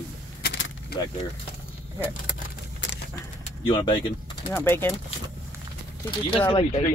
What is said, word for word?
Back there. Here. You want a bacon? You want bacon? You guys like bacon.